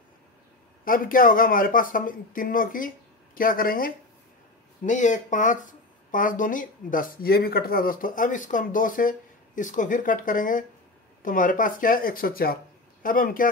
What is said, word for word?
अब क्या होगा हमारे पास, हम तीनों की क्या करेंगे, नहीं एक पाँच, पाँच दूनी दस, ये भी कटता है दोस्तों। अब इसको हम दो से इसको फिर कट करेंगे तो हमारे पास क्या है एक सौ चार। अब हम क्या